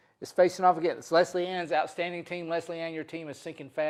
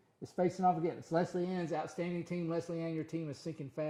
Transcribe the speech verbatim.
It's facing off again. It's Leslie Ann's outstanding team. Leslie Ann, your team is sinking fast.